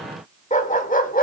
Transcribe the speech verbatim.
(no speech)